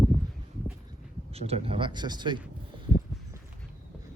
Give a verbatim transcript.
which I don't have access to.